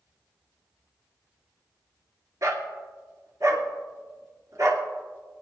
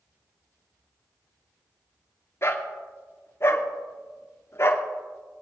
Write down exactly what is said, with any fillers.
(no speech)